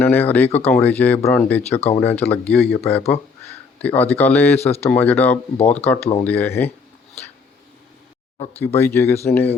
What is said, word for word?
ਇਹਨਾਂ ਨੇ ਹਰੇਕ ਕਮਰੇ 'ਚ ਬਰਾਂਡੇ 'ਚ ਕਮਰਿਆਂ 'ਚ ਲੱਗੀ ਹੋਈ ਹੈ ਪਾਈਪ। ਅਤੇ ਅੱਜ ਕੱਲ੍ਹ ਇਹ ਸਿਸਟਮ ਆ ਜਿਹੜਾ ਬਹੁਤ ਘੱਟ ਲਾਉਂਦੇ ਆ ਇਹ। ਬਾਕੀ ਬਾਈ ਜੇ ਕਿਸੇ ਨੇ